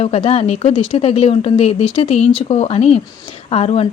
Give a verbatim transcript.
కదా, నీకు దిష్టి తగిలి ఉంటుంది, దిష్టి తీయించుకో అని ఆరు